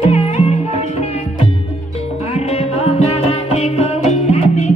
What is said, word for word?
(no speech)